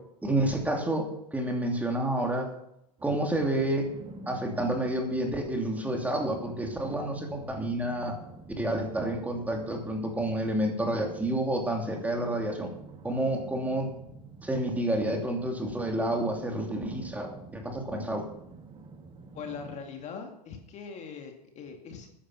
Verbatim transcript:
En ese caso que me mencionas ahora, ¿cómo se ve afectando al medio ambiente el uso de esa agua? Porque esa agua no se contamina eh, al estar en contacto de pronto con elementos radiactivos o tan cerca de la radiación. ¿Cómo, cómo se mitigaría de pronto ese uso del agua? ¿Se reutiliza? ¿Qué pasa con esa agua? Pues la realidad es que eh, es